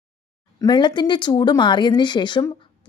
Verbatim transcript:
വെള്ളത്തിൻ്റെ ചൂട് മാറിയതിന് ശേഷം